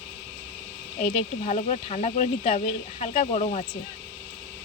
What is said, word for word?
এইটা একটু ভালো করে ঠান্ডা করে নিতে হবে, হালকা গরম আছে।